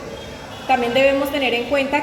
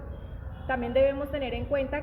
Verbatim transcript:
También debemos tener en cuenta